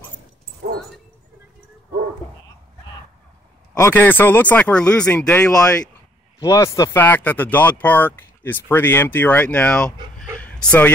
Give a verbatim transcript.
Okay, so it looks like we're losing daylight, plus the fact that the dog park is pretty empty right now. So